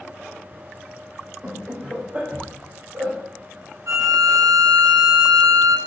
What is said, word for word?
(no speech)